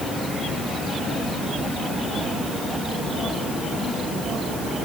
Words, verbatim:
(no speech)